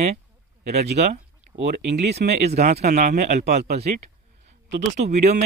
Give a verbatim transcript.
है रजगा और इंग्लिश में इस घास का नाम है अल्फा अल्फा सीट। तो दोस्तों वीडियो में